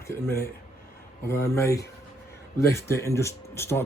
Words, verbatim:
in a minute, although I may lift it and just start